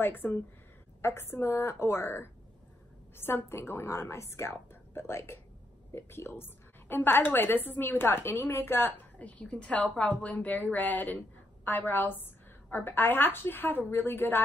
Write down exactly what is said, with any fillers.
like some eczema or something going on in my scalp, but like it peels. And by the way, this is me without any makeup. You can tell probably I'm very red and eyebrows are, I actually have a really good eye